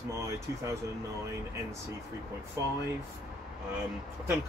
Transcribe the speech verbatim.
My two thousand nine N C three point five. Um, I've done